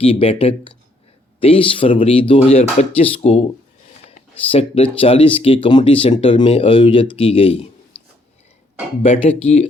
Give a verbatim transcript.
की बैठक तेईस फरवरी दो हज़ार पच्चीस को सेक्टर चालीस के कम्युनिटी सेंटर में आयोजित की गई। बैठक की